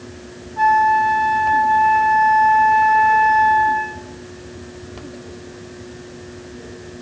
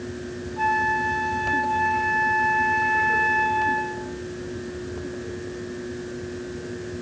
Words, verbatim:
(no speech)